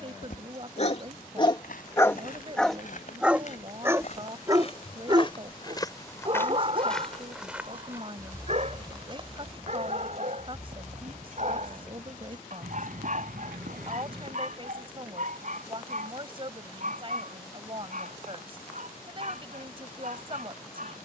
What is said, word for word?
people grew up in Øystad, Norge og Norge var kake, fløtestoff, pølseketchup og bøttemayonnaise. Wake-up calls said pizza or overgrowth farts. They all turned their faces homeward, walking more soberly and silently along than at first, for they were beginning to feel somewhat fatigued.